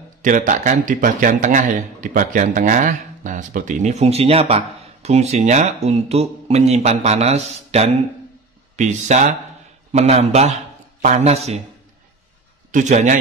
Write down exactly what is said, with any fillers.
diletakkan di bagian tengah ya, di bagian tengah. Nah, seperti ini. Fungsinya apa? Fungsinya untuk menyimpan panas dan bisa menambah panas ya. Tujuannya